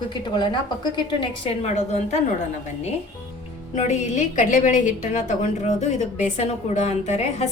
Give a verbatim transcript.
ಪಕ್ಕಕ್ಕೆ ಇಟ್ಕೊಳ್ಳೋಣ. ಪಕ್ಕಕ್ಕಿಟ್ಟು ನೆಕ್ಸ್ಟ್ ಏನು ಮಾಡೋದು ಅಂತ ನೋಡೋಣ ಬನ್ನಿ. ನೋಡಿ, ಇಲ್ಲಿ ಕಡಲೆಬೇಳೆ ಹಿಟ್ಟನ್ನು ತೊಗೊಂಡಿರೋದು, ಇದಕ್ಕೆ ಬೇಸನು ಕೂಡ ಅಂತಾರೆ.